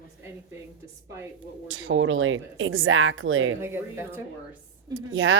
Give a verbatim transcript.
almost anything despite what we're doing. Totally. Exactly. Like, that's a horse. Mm-hmm. Yeah.